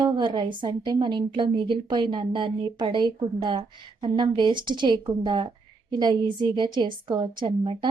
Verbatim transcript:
Over rice అంటే మన ఇంట్లో మిగిలిపోయిన అన్నాన్ని పడేయకుండా, అన్నం వేస్ట్ చేయకుండా ఇలా ఈజీగా చేసుకోవచ్చు అనమాట.